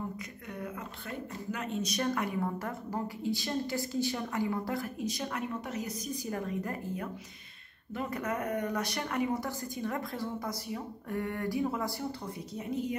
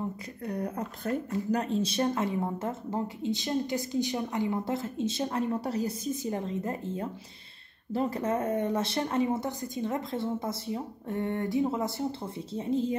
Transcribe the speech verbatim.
Donc euh, après, on a une chaîne alimentaire. Donc une chaîne, qu'est-ce qu'une chaîne alimentaire? Une chaîne alimentaire, il y a silsila al-ghidaiya. Donc la, la chaîne alimentaire, c'est une représentation euh, d'une relation trophique.